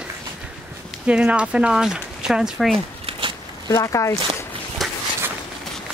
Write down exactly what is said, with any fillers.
getting off and on, transferring black ice.